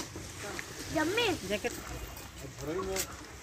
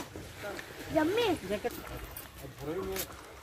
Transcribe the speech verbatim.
Yummy. Jacket.